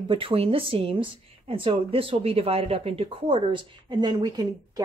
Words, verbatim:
between the seams. And so this will be divided up into quarters, and then we can